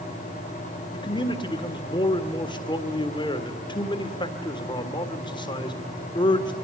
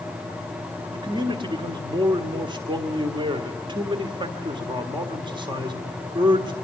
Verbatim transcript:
The community becomes more and more strongly aware that too many factors of our modern society urge